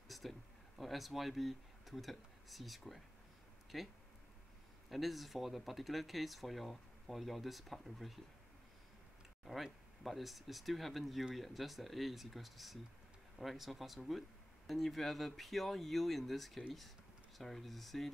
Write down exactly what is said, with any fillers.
this thing, or S Y B two thirds C square. Okay, and this is for the particular case for your for your this part over here. Alright, but it's, it still haven't U yet, just that A is equals to C. Alright, so far so good. And if you have a pure U in this case, sorry, this is C,